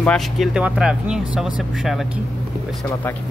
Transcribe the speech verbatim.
Embaixo aqui ele tem uma travinha, só você puxar ela aqui. Ver se ela tá aqui.